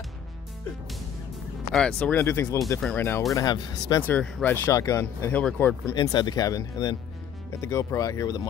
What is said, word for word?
All right, so we're gonna do things a little different right now. We're gonna have Spencer ride shotgun and he'll record from inside the cabin, and then got the GoPro out here with a mic.